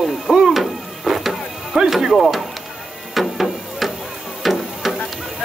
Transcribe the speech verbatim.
후! 걸치고